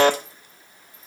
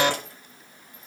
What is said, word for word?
(no speech)